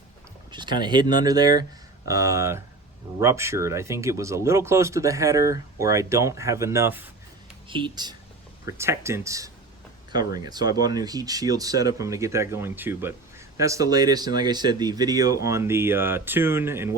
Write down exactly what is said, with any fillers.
just kind of hidden under there. Uh, ruptured. I think it was a little close to the header, or I don't have enough heat protectant covering it. So I bought a new heat shield setup. I'm going to get that going too. But that's the latest. And like I said, the video on the uh, tune and